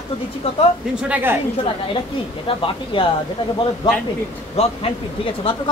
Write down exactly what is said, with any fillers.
তো দিচ্ছি কত তিনশো টাকা তিনশো টাকা এটা কি এটা বাটি যেটাকে বলে ব্লক ব্লক হ্যান্ড পিক ঠিক আছে মাত্র